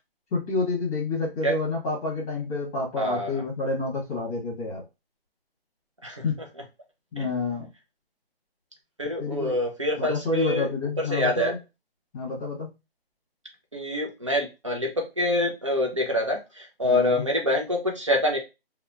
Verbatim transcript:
छुट्टी होती थी देख भी सकते क्या? थे, वरना पापा के टाइम पे पापा आते ही हाँ। बस साढ़े नौ तक सुला देते थे यार। हाँ, फिर तेरी कोई अ, फिर बता, हर्ष स्टोरी के बता तुझे, ऊपर से हाँ याद बता। है हाँ बता बता। कि मैं अ, लिपक के अ, देख रहा था, हाँ और अ, हाँ। मेरी बहन को कुछ शैतानी